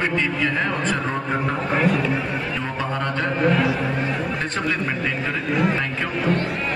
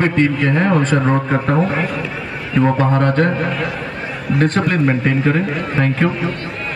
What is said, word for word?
Team के हैं उनसे अनुरोध करता हूँ कि वो बाहर आ जाए, डिसिप्लिन मेंटेन करें। Thank you.